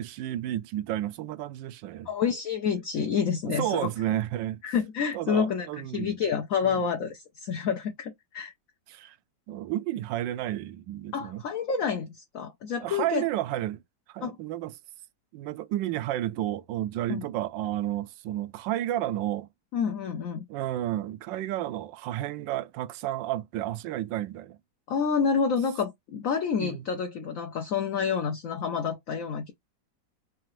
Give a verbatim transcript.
美味しいビーチみたいな、そんな感じでしたね。美味しいビーチ、いいですね、すそうですごく。ね。たすごくだ、なんか響きうん、がパワーワードですね。それはなんか。海に入れないんですあ、よね。入れないんですか？じゃあ、プーケット、入れるは入れる。はあ、い、なんか、なんか海に入ると、お砂うん、利とか、あの、その貝殻の、うん、うん、うん。うん、貝殻の破片がたくさんあって足が痛いみたいな。ああ、なるほど。なんか、バリに行っうん。た時もなんかそんなような砂浜だったような気